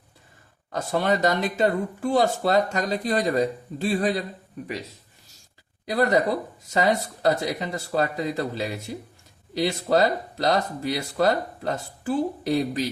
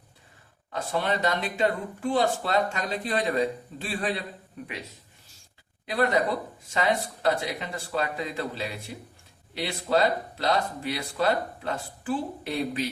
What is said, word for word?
আর সমানের ডান দিকটা root two আর square থাকলে কি হয়ে যাবে, দুই হয়ে যাবে। বেশ, এবার দেখো সাইন, আচ্ছা এখানটা স্কোয়ারটা দিতে ভুলে গেছি, এ square plus B square plus two A B